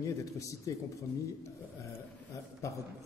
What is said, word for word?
d'être cité et compromis euh, euh, par